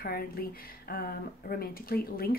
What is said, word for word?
currently um, romantically linked